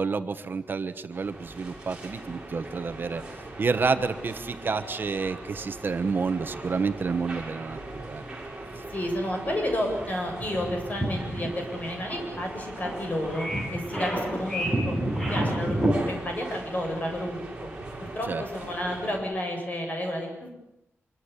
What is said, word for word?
il lobo frontale del cervello più sviluppato di tutti, oltre ad avere il radar più efficace che esiste nel mondo, sicuramente nel mondo della natura. Sì, sono, poi li vedo eh, io personalmente di avere proprio animali empatici tra di loro e si capiscono molto, mi piace la loro empatia tra di loro, tra loro gruppo. Purtroppo certo. Siamo la natura quella è, c'è la regola di